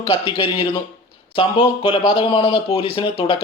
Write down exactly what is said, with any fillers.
കത്തിക്കരിഞ്ഞിരുന്നു. സംഭവം കൊലപാതകമാണെന്ന് പോലീസിന് തുടക്കം